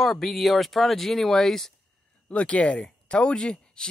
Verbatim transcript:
B D R's Prodigy anyways. Look at her. Told you. She